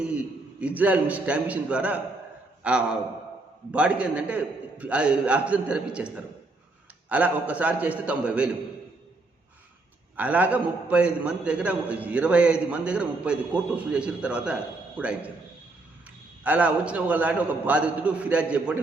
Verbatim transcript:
ఈ Israel storm machine ద్వారా ఆ బాడీకి ఏంటంటే ఆక్సిజన్ థెరపీ చేస్తారు. అలా ఒక్కసారి చేస్తే తొంభై వేలు అలాగా ముప్పై ఐదు మంది దగ్గర ఇరవై ఐదు మంది దగ్గర ముప్పై ఐదు కోట్లు వసూలు చేసిన తర్వాత కూడా ఇచ్చారు. అలా వచ్చిన ఒక దాంట్లో ఒక బాధితుడు ఫిర్యాదు చేయబట్టి